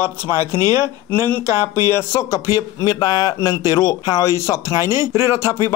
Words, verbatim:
สมัยนี้หนึ่งกาเปียสกเพียบเมตาหนึ่งเตรุหายสอบไงนี้เรื่องรัฐพิ